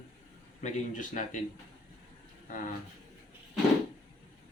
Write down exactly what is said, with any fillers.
magiging juice natin. Uh,